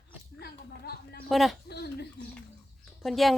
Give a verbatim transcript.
เพิ่นน่ะเพิ่นแย่ง